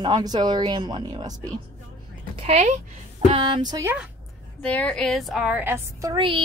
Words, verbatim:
an auxiliary and one U S B. Okay, um, so yeah, there is our S three.